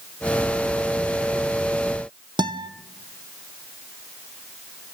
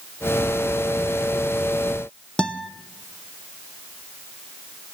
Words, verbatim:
(no speech)